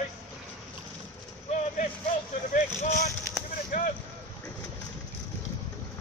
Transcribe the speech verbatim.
Go on, Nick, Bolton a bit, go on, give it a go.